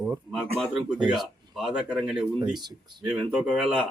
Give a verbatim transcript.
మాకు మాత్రం కొద్దిగా బాధాకరంగానే ఉంది. మేము ఎంతో ఒకవేళ